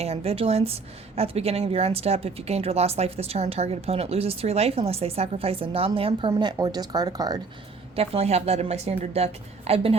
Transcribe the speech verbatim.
and Vigilance. At the beginning of your end step, if you gained or lost life this turn, target opponent loses three life unless they sacrifice a non-land permanent or discard a card. Definitely have that in my standard deck. I've been